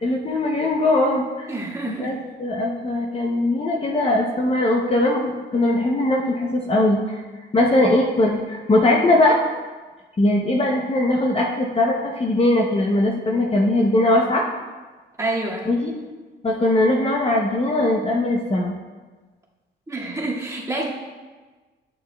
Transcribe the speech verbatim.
الاتنين مجانين جوه. بس بقى فكان لينا كده أسلوب معين، وكمان كنا بنحب ننام في الحصص أوي. مثلا إيه كنت متعتنا بقى كانت إيه بقى، إن إحنا ناخد الأكل بتاعنا في جنينة كده، المدرسة بتاعتنا كان ليها جنينة واسعة. ايوه. ماشي. فكنا نروح نقعد على الجنينة ونتأمل السما. لا